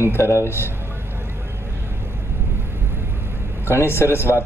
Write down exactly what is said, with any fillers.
કરાવે છે. ઘણી સરસ વાત